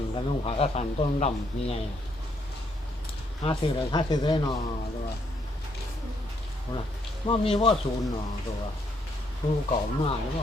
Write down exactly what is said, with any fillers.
กันนุ่งผ้ากระสันต้นดำนี่ไงห้าสิบเลยห้าสิบได้หนอตัวมันมีว่าศูนย์หนอตัวศูนย์เก่ามากหรือเปล่า